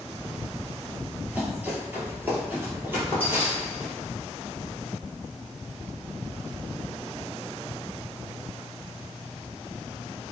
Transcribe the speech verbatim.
(no speech)